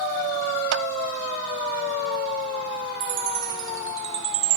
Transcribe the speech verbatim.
(no speech)